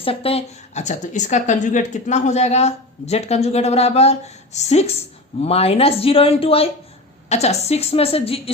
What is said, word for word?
सकते हैं। अच्छा, तो इसका कंजुगेट कितना हो जाएगा, जेड कंजुगेट बराबर सिक्स माइनस जीरो इंटू आई। अच्छा, सिक्स में से